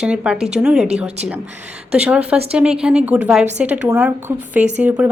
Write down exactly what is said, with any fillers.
পার্টির জন্য রেডি হচ্ছিলাম। তো সবার ফার্স্টে আমি এখানে গুড ভাইবসে একটা টোনার খুব ফেসের উপরে